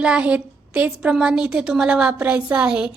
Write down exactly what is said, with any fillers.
आहेत तेच प्रमाण इथे तुम्हाला वापरायचं आहे.